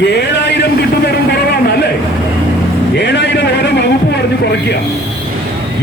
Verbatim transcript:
ഏഴായിരം കിട്ടുന്നതും കുറവാണ് അല്ലേ? ഏഴായിരം ഓരോ വകുപ്പ് പറഞ്ഞ് കുറയ്ക്കുക.